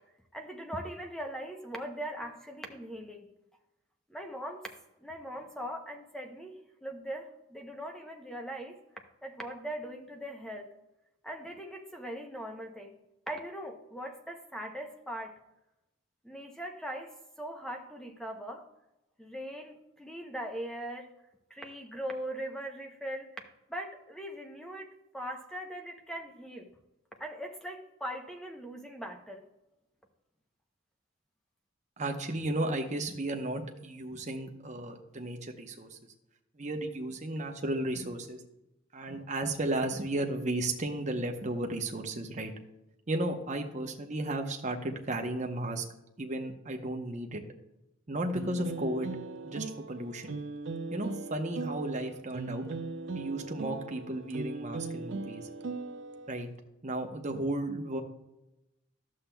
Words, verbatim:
and they do not even realize what they are actually inhaling. My mom's my mom saw and said me, look there, they do not even realize that what they are doing to their health. And they think it's a very normal thing. And you know what's the saddest part? Nature tries so hard to recover. Rain, clean the air, tree grow, river refill, but we renew it faster than it can heal. And it's like fighting and losing battle. Actually, you know, I guess we are not using uh, the nature resources. We are using natural resources, and as well as we are wasting the leftover resources, right? You know, I personally have started carrying a mask even I don't need it. Not because of COVID, just for pollution. You know, funny how life turned out. We used to mock people wearing masks in movies, right? Now the whole